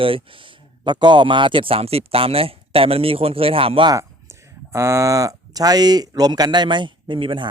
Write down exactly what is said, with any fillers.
เลยแล้วก็มาเจ็ดสามสิบตามนะแต่มันมีคนเคยถามว่าอ่าใช้รวมกันได้ไหมไม่มีปัญหา